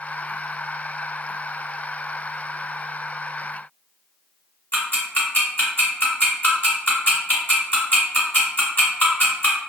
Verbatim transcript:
(no speech)